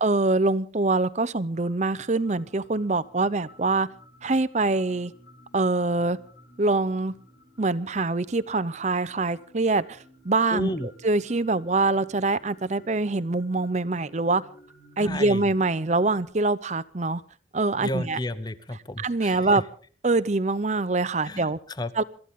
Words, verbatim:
เอ่อ ลงตัวแล้วก็สมดุลมากขึ้น เหมือนที่คุณบอกว่า แบบว่าให้ไป เอ่อ ลองเหมือนหาวิธีผ่อนคลาย คลายเครียดบ้าอืง ม โดยที่แบบว่าเราจะได้ อาจจะได้ไปเห็นมุมมองใหม่ ๆ หรือว่าไใอชเดียใ่ หม่ ๆ ระหว่างที่เราพักเนาะ เออ อันเนี้ย ยอดเยี่ยมเลยครับผม อันเนี้ยแบบ เออ ดีมาก ๆ เลยค่ะ เดี๋ยวครับ จะ